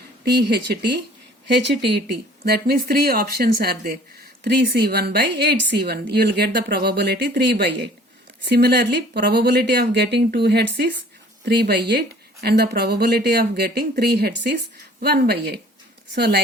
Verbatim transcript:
T H T, H T T. That means three options are there. three C one by eight C one. You will get the probability three by eight. Similarly, probability of getting two heads is three by eight and the probability of getting three heads is one by eight. So like